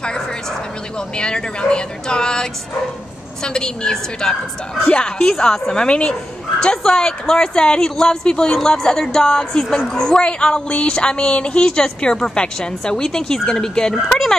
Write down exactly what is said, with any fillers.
Photographers, he's been really well mannered around the other dogs. Somebody needs to adopt this dog. Yeah, he's awesome. I mean, he, just like Laura said, he loves people, he loves other dogs. He's been great on a leash. I mean, he's just pure perfection. So we think he's going to be good and pretty much